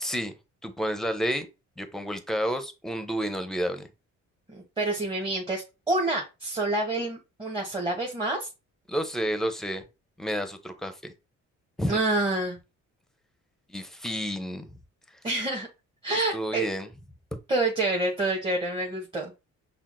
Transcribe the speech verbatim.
Sí, tú pones la ley, yo pongo el caos, un dúo inolvidable. Pero si me mientes una sola vez, una sola vez más. Lo sé, lo sé. Me das otro café. Ah, Y fin. Estuvo bien. todo chévere, todo chévere, me gustó.